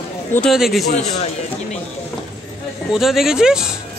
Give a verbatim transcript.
কোথায় দেখেছিস? কোথায় দেখেছিস?